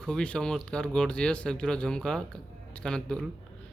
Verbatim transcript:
খুবই চমৎকার গর্জিয়াস একজোড়া ঝুমকা কানের দুল।